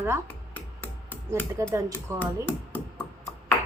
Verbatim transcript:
అలా మెత్తగా దంచుకోవాలి.